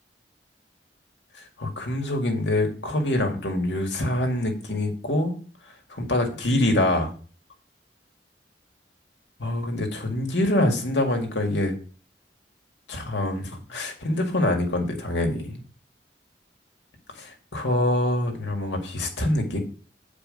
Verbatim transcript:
어, 금속인데 컵이랑 좀 유사한 느낌이 있고 손바닥 길이다. 어, 근데 전기를 안 쓴다고 하니까 이게 참 핸드폰 아닐 건데 당연히 컵이랑 뭔가 비슷한 느낌?